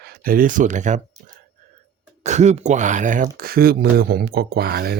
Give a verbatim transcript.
ในที่สุดนะครับคืบกว่านะครับคืบมือผมกว่าๆเลย